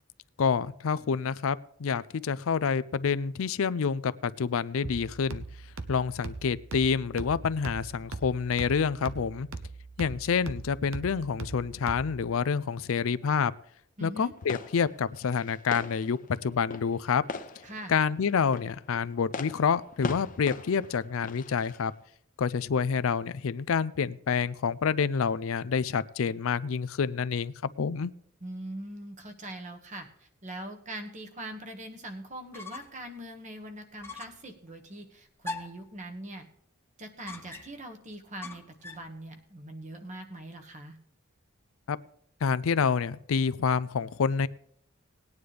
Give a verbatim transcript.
ก็ถ้าคุณนะครับอยากที่จะเข้าใจประเด็นที่เชื่อมโยงกับปัจจุบันได้ดีขึ้นลองสังเกตธีมหรือว่าปัญหาสังคมในเรื่องครับผมอย่างเช่นจะเป็นเรื่องของชนชั้นหรือว่าเรื่องของเสรีภาพแล้วก็อือฮึเปรียบเทียบกับสถานการณ์ในยุคปัจจุบันดูครับค่ะการที่เราเนี่ยอ่านบทวิเคราะห์หรือว่าเปรียบเทียบจากงานวิจัยครับก็จะช่วยให้เราเนี่ยเห็นการเปลี่ยนแปลงของประเด็นเหล่านี้ได้ชัดเจนมากยิ่งขึ้นนั่นเองครับผม อืมเข้าใจแล้วค่ะแล้วการตีความประเด็นสังคมหรือว่าการเมืองในวรรณกรรมคลาสสิกโดยที่คนในยุคนั้นเนี่ยจะต่างจากที่เราตีความในปัจจุบันเนี่ยมันเยอะมากไหมล่ะคะครับการที่เราเนี่ยตีความของคนใน